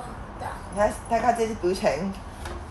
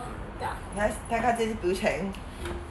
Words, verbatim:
對啊，你睇睇家姐啲表情。